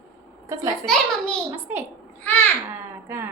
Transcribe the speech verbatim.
कसं लागतं मम्मी? मस्त आहे. हा का?